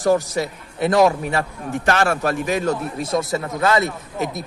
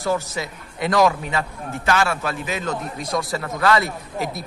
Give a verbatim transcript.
risorse enormi di Taranto a livello di risorse naturali e di